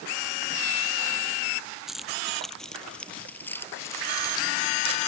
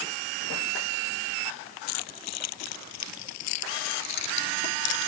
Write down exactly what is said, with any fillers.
(no speech)